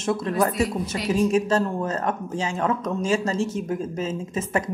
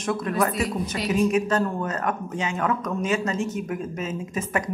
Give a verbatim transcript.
شكر لوقتك ومتشكرين جدا، ويعني ارق امنياتنا ليكي بانك تستكملي